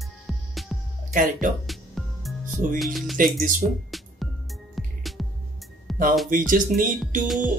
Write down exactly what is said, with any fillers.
character. So we will take this one. Now we just need to